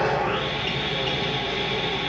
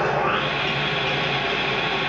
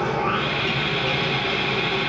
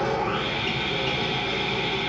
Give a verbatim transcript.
(no speech)